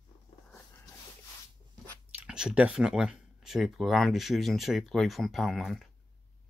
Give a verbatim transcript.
So definitely super glue. I'm just using super glue from Poundland.